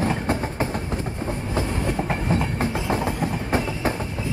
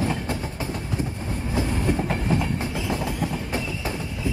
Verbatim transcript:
(no speech)